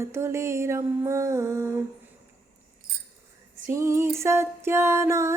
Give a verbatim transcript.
తొలిరమ్మ Shri Satyanarayana